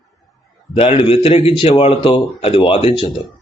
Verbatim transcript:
దానిని వ్యతిరేకించే వాళ్లతో అది వాదించదు.